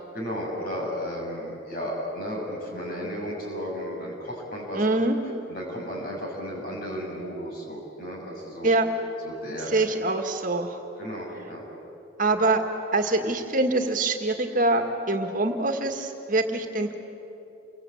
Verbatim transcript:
Genau, oder, ähm, ja, ne, um für meine Ernährung zu sorgen, dann kocht man was und Mhm. und dann kommt man einfach in 'nen anderen Modus so, ne? Also, so Ja, so sehe der ich auch so. genau, ja. Aber also, ich finde, es ist schwieriger, im Homeoffice wirklich den